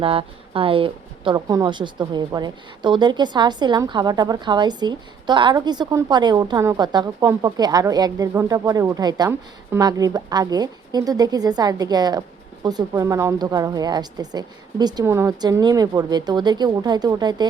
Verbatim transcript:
তখন অসুস্থ হয়ে পড়ে। তো ওদেরকে ছাড়ছিলাম, খাবার টাবার খাওয়াইছি। তো আরও কিছুক্ষণ পরে ওঠানোর কথা, কমপক্ষে আরও এক দেড় ঘন্টা পরে উঠাইতাম মাগরিব আগে, কিন্তু দেখি যে চারদিকে প্রচুর পরিমাণ অন্ধকার হয়ে আসতেছে, বৃষ্টি মনে হচ্ছে নেমে পড়বে। তো ওদেরকে উঠাইতে উঠাইতে